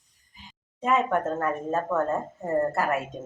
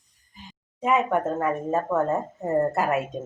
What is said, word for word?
ചായപാത്രം നല്ല പോലെ കറായിട്ടുണ്ട്.